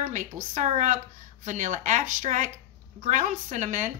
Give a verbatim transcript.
maple syrup, vanilla extract, ground cinnamon,